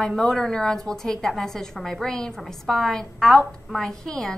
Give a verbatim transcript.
My motor neurons will take that message from my brain, from my spine, out my hand,